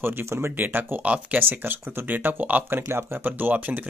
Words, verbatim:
Four G phone में data को of कैसे कर सकते हैं। तो डेटा को ऑफ करने के लिए आपको यहाँ पर दो ऑप्शन दिख रहे हैं।